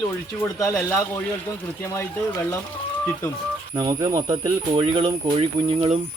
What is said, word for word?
ഒഴിച്ചു കൊടുത്താൽ എല്ലാ കോഴികൾക്കും കൃത്യമായിട്ട് വെള്ളം കിട്ടും. നമുക്ക് മൊത്തത്തിൽ കോഴികളും കോഴി കുഞ്ഞുങ്ങളും